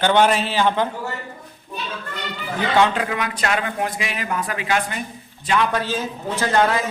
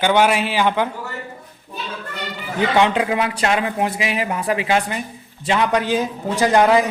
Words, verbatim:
करवा रहे हैं यहाँ पर। ये काउंटर क्रमांक चार में पहुंच गए हैं भाषा विकास में, जहां पर ये पूछा जा रहा है